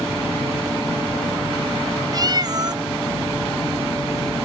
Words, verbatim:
(no speech)